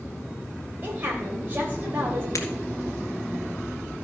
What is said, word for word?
It happened just about as easy.